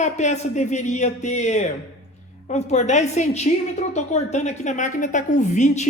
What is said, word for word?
a peça deveria ter, vamos por dez centímetros, eu tô cortando aqui na máquina, tá com vinte